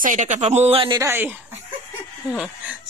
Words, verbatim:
Saya dah kapamungan ni dah.